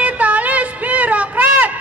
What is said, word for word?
Kapitalis birokrat.